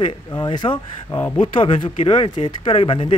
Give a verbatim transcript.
에서 어, 모터와 변속기를 이제 특별하게 만드는데